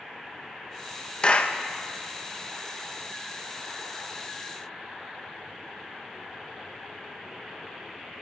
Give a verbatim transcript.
(no speech)